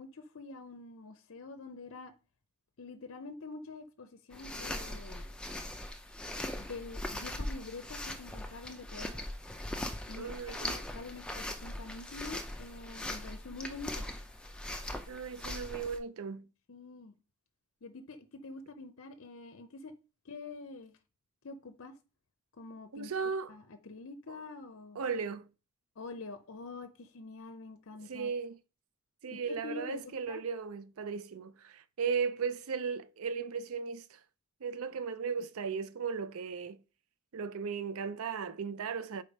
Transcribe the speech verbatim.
Mucho fui a un museo donde era literalmente muchas exposiciones de, de viejas libretas que se encargaron de poder dar una exposición tan íntima. Eh, me pareció muy bonito. Ay, suena muy bonito. Sí. ¿Y a ti te, qué te gusta pintar? Eh, ¿En qué, se, qué, qué ocupas? ¿Como pintura acrílica o...? Óleo. Óleo. Oh, qué genial, me encanta. Sí. Sí, la verdad es que el óleo es padrísimo. Eh, pues el, el impresionista es lo que más me gusta y es como lo que, lo que me encanta pintar. O sea,